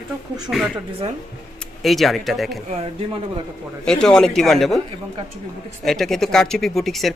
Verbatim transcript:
এটা খুব সুন্দর একটা ডিজাইন। এই যে আরেকটা দেখেন, ডিমান্ডেবল একটা প্রোডাক্ট, এটা অনেক ডিমান্ডেবল এবং কারচুপি বুটিক্স, এটা কিন্তু কারচুপি বুটিক্সের